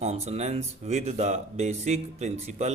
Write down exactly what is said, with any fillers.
consonants with the basic principle